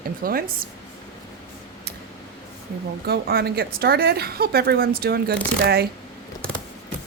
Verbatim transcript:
influence. We will go on and get started. Hope everyone's doing good today.